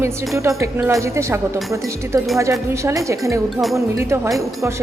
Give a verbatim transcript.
Institute of টেকনোলজিতে স্বাগতম। প্রতিষ্ঠিত দু হাজার দুই সালে, যেখানে উদ্ভাবন মিলিত হয় উৎকর্ষে